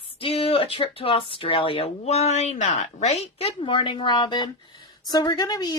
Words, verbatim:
let's do a trip to Australia. Why not, right? Good morning, Robin. So we're going to be